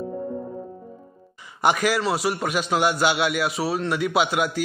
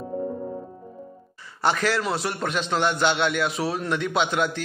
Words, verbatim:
अखेर महसूल प्रशासनाला जाग आली असून नदीपात्रातील